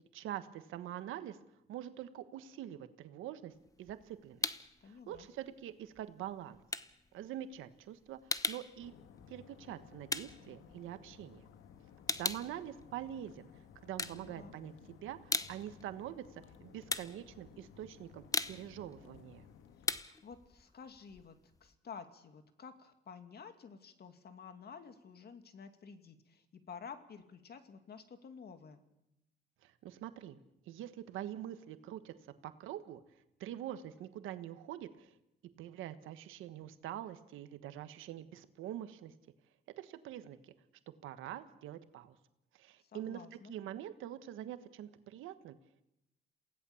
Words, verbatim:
частый самоанализ может только усиливать тревожность и зацикленность. Поняла. Лучше все-таки искать баланс, замечать чувства, но и переключаться на действие или общение. Самоанализ полезен, когда он помогает понять себя, а не становится бесконечным источником пережевывания. Вот скажи, вот, кстати, вот как понять, вот, что самоанализ уже начинает вредить, и пора переключаться вот на что-то новое? Ну смотри, если твои мысли крутятся по кругу, тревожность никуда не уходит, и появляется ощущение усталости или даже ощущение беспомощности, это все признаки, что пора сделать паузу. Именно в Согласна. такие моменты лучше заняться чем-то приятным